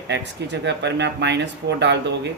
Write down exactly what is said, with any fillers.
x की जगह पर में आप माइनस फोर डाल दोगे